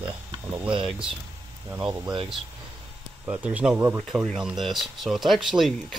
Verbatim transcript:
the, on the legs, on all the legs, but there's no rubber coating on this, so it's actually